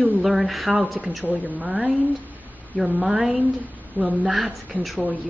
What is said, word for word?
You learn how to control your mind. Your mind will not control you.